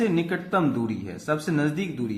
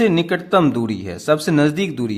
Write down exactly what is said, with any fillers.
निकटतम दूरी है, सबसे नजदीक दूरी